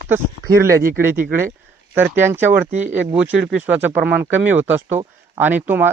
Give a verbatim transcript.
जास्त फिरल्यात इकडे तिकडे तर त्यांच्यावरती एक गोचिड पिसवाचं प्रमाण कमी होत असतो आणि तुम्हा